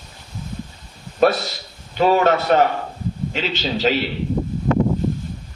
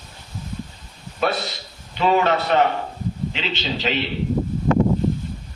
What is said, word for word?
बस थोड़ा सा निरीक्षण चाहिए।